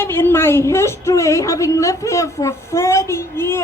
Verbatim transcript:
In my history, having lived here for forty years,